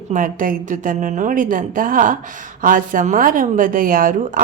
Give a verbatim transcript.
ಮಾಡ್ತಾ ಇದ್ರು. ತನ್ನ ನೋಡಿದಂತಹ ಆ ಸಮಾರಂಭದ ಯಾರು